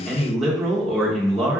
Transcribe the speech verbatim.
any liberal or enlarged